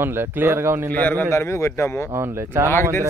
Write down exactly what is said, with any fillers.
Clear గా ఉంది, దాని మీద కొట్టినాము. అవునులే, చాలా